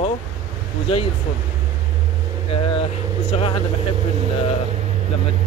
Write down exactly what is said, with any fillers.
اهو وزي الفل. آه بصراحه انا بحب لما